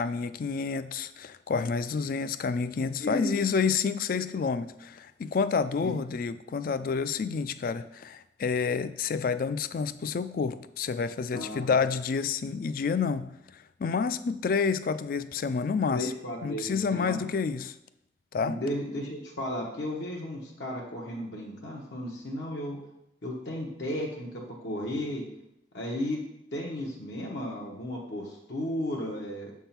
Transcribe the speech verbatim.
caminha quinhentos, corre mais duzentos, caminha quinhentos, faz isso aí cinco, seis quilômetros. E quanto à dor, Rodrigo, quanto à dor é o seguinte, cara, é, você vai dar um descanso pro seu corpo, você vai fazer atividade dia sim e dia não. No máximo três, quatro vezes por semana, no Três, máximo. quatro Não vezes por precisa mais do semana. que isso, tá? De- deixa eu te falar, porque eu vejo uns caras correndo brincando, falando assim, não, eu, eu tenho técnica para correr, aí tem isso mesmo, alguma postura, é,